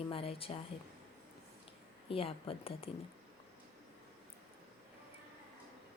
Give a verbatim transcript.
मारायचे आहेत या पद्धतीने.